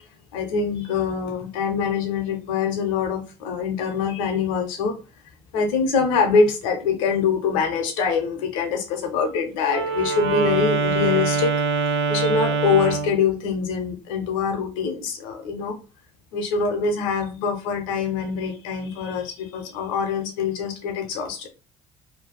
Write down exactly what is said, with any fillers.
I think uh, time management requires a lot of uh, internal planning also. I think some habits that we can do to manage time, we can discuss about it, that we should be very realistic. We should not overschedule things in, into our routines. Uh, you know, we should always have buffer time and break time for us, because or, or else we'll just get exhausted.